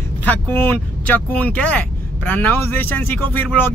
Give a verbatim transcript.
थकून चकून क्या है प्रोनाउंसिएशन सीखो फिर ब्लॉग